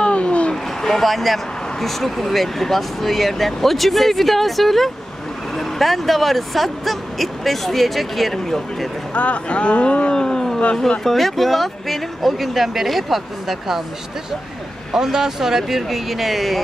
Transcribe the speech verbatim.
Babaannem güçlü kuvvetli bastığı yerden. O cümleyi bir daha söyle. Ben davarı sattım, it besleyecek yerim yok dedi. Aa, aa, bak, bak. Ve bu laf benim o günden beri hep aklımda kalmıştır. Ondan sonra bir gün yine